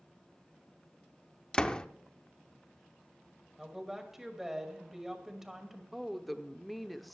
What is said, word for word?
Now go back to your bed and be up in time to... Oh, the meanest